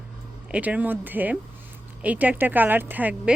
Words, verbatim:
এটার মধ্যে এইটা একটা কালার থাকবে,